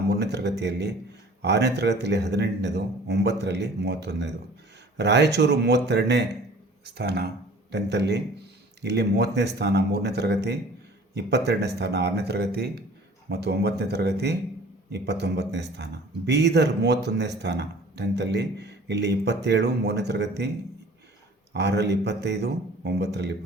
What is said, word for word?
ಮೂರನೇ ತರಗತಿಯಲ್ಲಿ, ಆರನೇ ತರಗತಿಯಲ್ಲಿ ಹದಿನೆಂಟನೇದು, ಒಂಬತ್ತರಲ್ಲಿ ಮೂವತ್ತೊಂದನೇದು. ರಾಯಚೂರು ಮೂವತ್ತೆರಡನೇ ಸ್ಥಾನ ಟೆಂತಲ್ಲಿ, ಇಲ್ಲಿ ಮೂವತ್ತನೇ ಸ್ಥಾನ ಮೂರನೇ ತರಗತಿ, ಇಪ್ಪತ್ತೆರಡನೇ ಸ್ಥಾನ ಆರನೇ ತರಗತಿ ಮತ್ತು ಒಂಬತ್ತನೇ ತರಗತಿ ಇಪ್ಪತ್ತೊಂಬತ್ತನೇ ಸ್ಥಾನ. ಬೀದರ್ ಮೂವತ್ತೊಂದನೇ ಸ್ಥಾನ ಟೆಂತಲ್ಲಿ, ಇಲ್ಲಿ ಇಪ್ಪತ್ತೇಳು ಮೂರನೇ ತರಗತಿ, ಆರರಲ್ಲಿ ಇಪ್ಪತ್ತೈದು, ಒಂಬತ್ತರಲ್ಲಿ